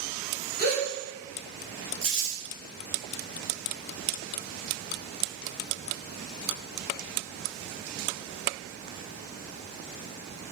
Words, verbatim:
(no speech)